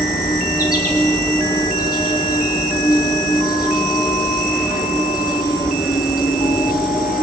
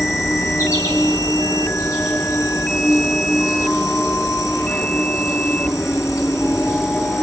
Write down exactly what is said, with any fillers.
(no speech)